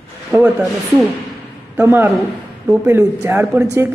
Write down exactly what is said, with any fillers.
અવતાર શું તમારું રોપેલું ઝાડ પણ છે